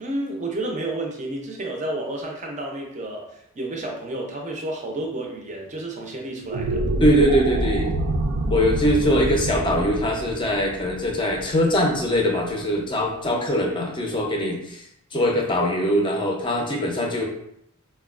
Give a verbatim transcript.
嗯，我觉得没有问题。你之前有在网络上看到那个有个小朋友，他会说好多国语言，就是从先例出来的。对对对对对，我有去做一个小导游，他是在可能就在车站之类的吧，就是招招客人嘛，就是说给你做一个导游，然后他基本上就